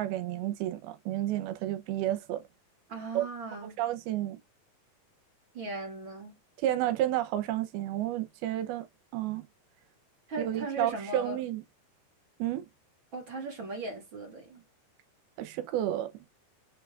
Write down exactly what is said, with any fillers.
给拧紧了，拧紧了他就憋死了，好啊！伤心。天呐，天呐，真的好伤心，我觉得，嗯，它有一条它是什么？生命，嗯，哦，它是什么颜色的呀？是个